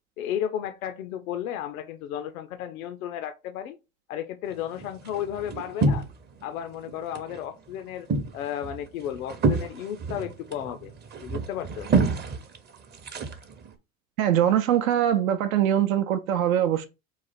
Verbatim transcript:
তো এইরকম একটা কিন্তু করলে আমরা কিন্তু জনসংখ্যাটা নিয়ন্ত্রণে রাখতে পারি। আর এক্ষেত্রে জনসংখ্যা ওইভাবে বাড়বে না। আবার মনে করো আমাদের অক্সিজেনের আহ মানে কি বলবো অক্সিজেনের ইউজটাও একটু কম হবে। বুঝতে পারছো? হ্যাঁ, জনসংখ্যা ব্যাপারটা নিয়ন্ত্রণ করতে হবে অবশ্যই।